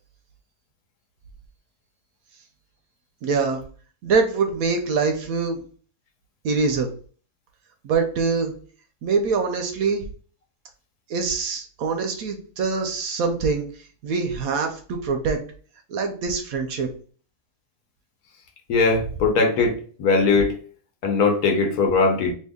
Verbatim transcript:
Yeah, that would make life uh, eraser. But uh, maybe honestly, is honesty the something we have to protect, like this friendship? Yeah, protect it, value it, and not take it for granted.